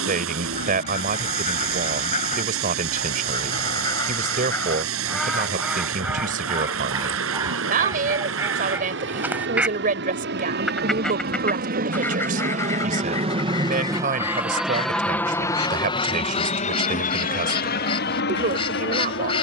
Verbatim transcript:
stating that I might have given the wrong, but it was not intentionally. He was therefore, I could not help thinking, too severe upon me. Come in, shouted Anthony, who was in a red dressing gown, reading a book of piratical adventures. He said, mankind have a strong attachment to the habitations to which they have been accustomed. Good, but they were not long.